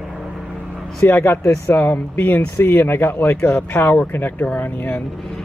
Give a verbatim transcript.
See, I got this um, B N C and I got like a power connector on the end.